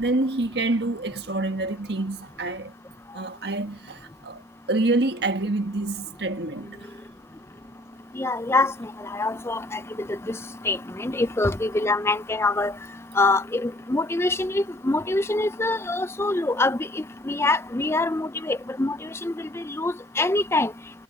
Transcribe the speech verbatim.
then he can do extraordinary things. I uh, i uh, really agree with this statement. Yeah, yes, Nehal. I also agree with this statement. If uh, we will uh, maintain our uh, if motivation is motivation is uh, uh, so low. Uh, we- if we have we are motivated, but motivation will be lose anytime.